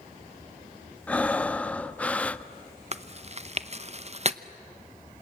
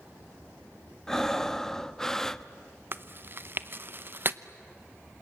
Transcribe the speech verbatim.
(no speech)